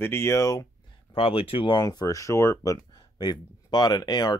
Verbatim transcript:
video. Probably too long for a short, but we've bought an A R